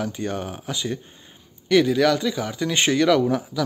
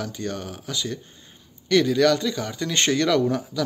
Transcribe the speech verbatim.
davanti a, a sé, e delle altre carte ne sceglierà una da